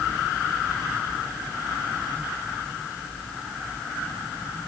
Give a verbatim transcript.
(no speech)